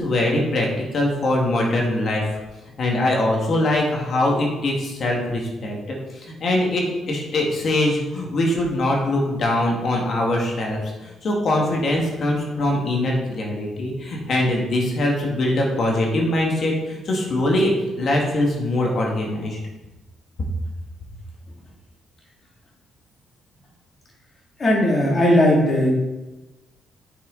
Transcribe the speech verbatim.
very practical for modern life. And I also like how it teaches self-respect, and it sta- says we should not look down on ourselves. So confidence comes from inner clarity, and this helps build a positive mindset. So slowly life feels more organized. And uh, I like the